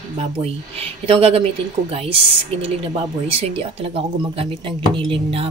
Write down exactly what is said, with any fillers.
baboy. Ito ang gagamitin ko guys, giniling na baboy. So hindi ako talaga ako gumagamit ng giniling na